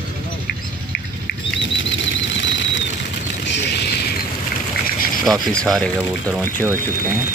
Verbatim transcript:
काफ़ी सारे कबूतर ऊंचे हो चुके हैं।